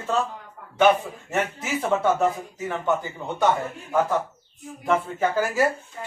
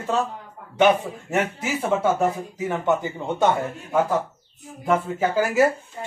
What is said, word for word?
दस, यानी तीस बटा दस तीन अनुपात एक में होता है, अर्थात दस में क्या करेंगे